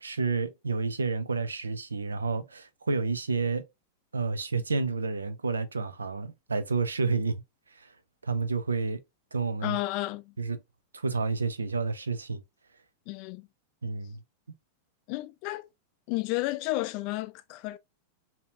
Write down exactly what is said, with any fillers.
是有一些人过来实习，然后会有一些呃学建筑的人过来转行来做摄影，他们就会跟我们嗯嗯就是吐槽一些学校的事情。嗯嗯，嗯，那你觉得这有什么可